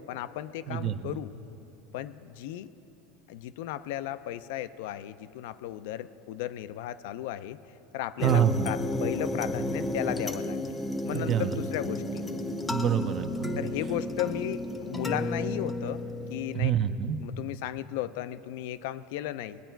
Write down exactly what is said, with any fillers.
पण आपण ते काम उदरनिर्वाह. करू. पण जी जिथून आपल्याला पैसा येतो आहे, जिथून आपला उदर उदरनिर्वाह चालू आहे, तर हां, आपल्याला हां. प्रा पहिलं प्राधान्य त्याला द्यावं लागेल. मग नंतर द्यावं दुसऱ्या लागेल. गोष्टी. बरोबर आहे, तर बरोबर. ही गोष्ट मी मुलांनाही होतं, की नाही हं, हं, हं. मग तुम्ही सांगितलं होतं आणि तुम्ही हे काम केलं नाही.